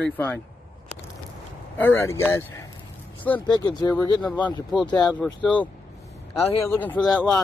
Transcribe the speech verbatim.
Great find. Alrighty guys, Slim Pickens here. We're getting a bunch of pull tabs. We're still out here looking for that lock.